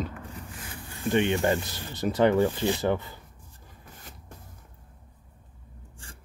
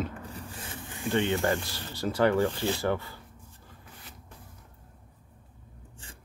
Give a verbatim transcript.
do your beds. It's entirely up to yourself.